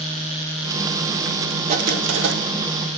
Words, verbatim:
(no speech)